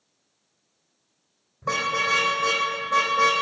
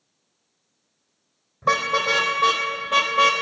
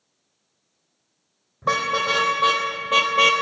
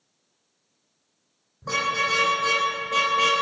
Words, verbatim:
(no speech)